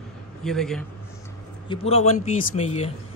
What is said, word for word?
ये देखें, ये पूरा वन पीस में ही है।